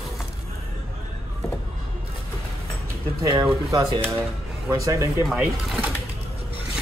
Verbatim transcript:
Tiếp theo chúng ta sẽ quan sát đến cái máy